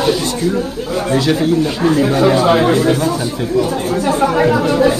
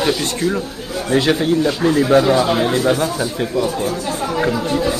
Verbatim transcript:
Crépuscule, mais j'ai failli l'appeler les bavards, mais les bavards ça le fait pas quoi. Comme